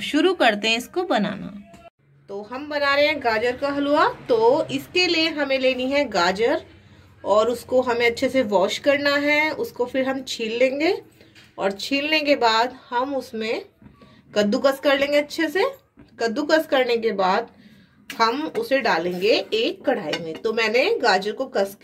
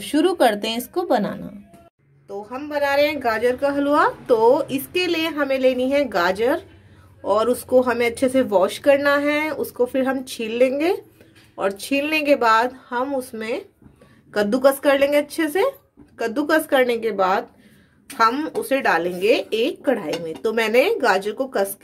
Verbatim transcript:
शुरू करते हैं इसको बनाना। तो हम बना रहे हैं गाजर का हलवा। तो इसके लिए हमें लेनी है गाजर और उसको हमें अच्छे से वॉश करना है। उसको फिर हम छील लेंगे और छीलने के बाद हम उसमें कद्दूकस कर लेंगे अच्छे से। कद्दूकस करने के बाद हम उसे डालेंगे एक कढ़ाई में। तो मैंने गाजर को कस